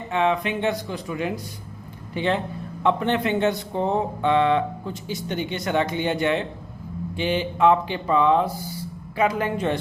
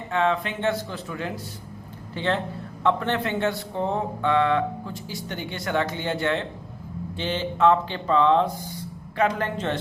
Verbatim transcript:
fingers को students, ठीक है, अपने फिंगर्स को आ, कुछ इस तरीके से रख लिया जाए कि आपके पास कर्लिंग जो है